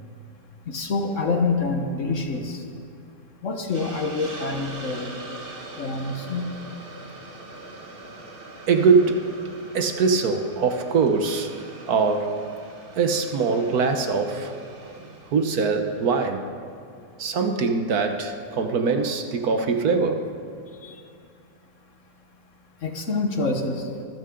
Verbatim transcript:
It's so elegant and delicious. What's your ideal kind of uh, tiramisu? A good espresso, of course, or a small glass of Husserl wine, something that complements the coffee flavor. Excellent choices.